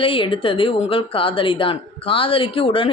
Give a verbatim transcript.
எடுத்தது உங்கள் காதலிதான். காதலிக்கு உடன்